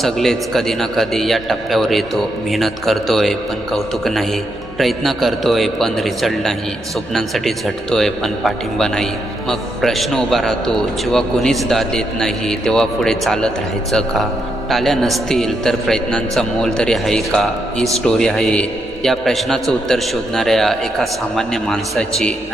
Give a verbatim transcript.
सगळेच कधी ना कधी या टप्प्यावर येतो. मेहनत करतोय पण कौतुक नाही, प्रयत्न करतोय पण रिझल्ट नाही, स्वप्नांसाठी झटतोय पण पाठिंबा नाही. मग प्रश्न उभा राहतो, जेव्हा कोणीच दाद देत नाही तेव्हा पुढे चालत राहायचं का? टाळ्या नसतील तर प्रयत्नांचा मोल तरी आहे का? ही स्टोरी आहे या प्रश्नाचं उत्तर शोधणाऱ्या एका सामान्य माणसाची.